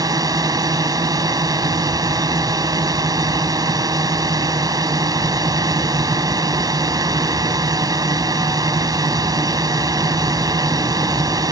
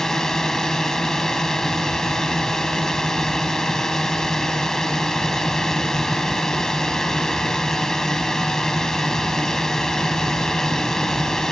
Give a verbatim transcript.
(no speech)